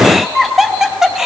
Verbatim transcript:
(no speech)